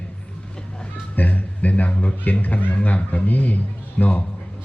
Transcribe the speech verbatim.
ในนางรถเข็นคันงามๆก็มีนอก